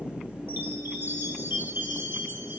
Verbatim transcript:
(no speech)